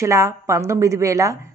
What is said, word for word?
లక్షల పంతొమ్మిది వేల